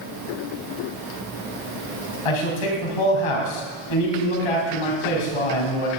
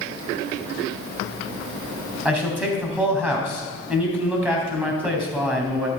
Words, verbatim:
I shall take the whole house, and you can look after my place while I am away.